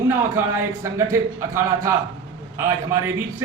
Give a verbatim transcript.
पूना अखाड़ा एक संगठित अखाड़ा था। आज हमारे बीच से